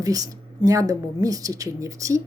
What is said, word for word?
в весняному місті Чернівці